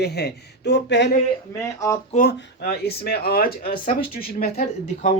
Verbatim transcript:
हैं। तो पहले मैं आपको इसमें आज सब्स्टिट्यूशन मेथड दिखाऊं।